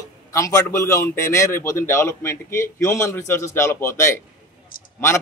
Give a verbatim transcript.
కంఫర్టబుల్గా ఉంటేనే రేపు పొద్దున్న డెవలప్మెంట్కి హ్యూమన్ రిసోర్సెస్ డెవలప్ అవుతాయి. మన